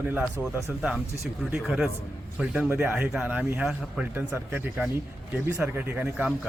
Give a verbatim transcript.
असं होत असेल तर आमची सिक्युरिटी खरंच फलटणमध्ये आहे का आणि आम्ही ह्या फलटणसारख्या ठिकाणी केबीसारख्या ठिकाणी काम